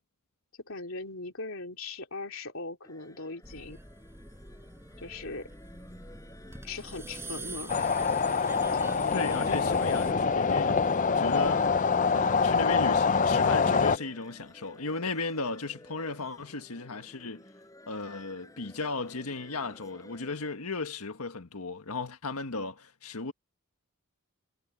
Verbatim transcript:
就感觉你一个人吃二十欧可能都已经就是吃很撑了。对，而且西班牙就是那边，我觉得去那边旅行吃饭绝对是一种享受，因为那边的就是烹饪方式其实还是呃比较接近亚洲的，我觉得是热食会很多，然后他们的食物